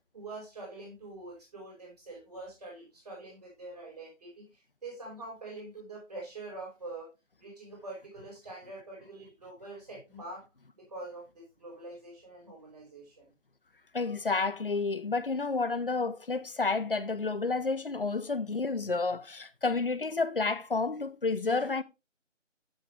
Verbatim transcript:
who are struggling to explore themselves, who are strugg- struggling with their identity. They somehow fell into the pressure of uh, reaching a particular standard, particularly global set mark because of this globalization and humanization. Exactly. But you know what, on the flip side, that the globalization also gives uh, communities a platform to preserve and